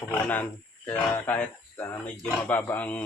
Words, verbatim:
puhunan. Kaya kahit uh, medyo mababa ang